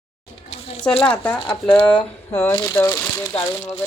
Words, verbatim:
चला आता आपलं हे द म्हणजे गाळून वगैरे